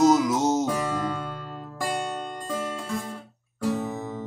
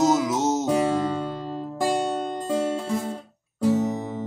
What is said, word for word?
louco.